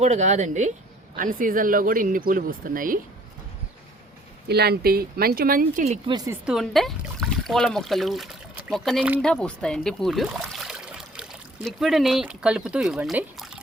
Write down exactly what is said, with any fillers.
కూడా కాదండి, అన్ సీజన్లో కూడా ఇన్ని పూలు పూస్తున్నాయి. ఇలాంటి మంచి మంచి లిక్విడ్స్ ఇస్తూ ఉంటే పూల మొక్కలు మొక్క నిండా పూస్తాయండి పూలు. లిక్విడ్ని కలుపుతూ ఇవ్వండి.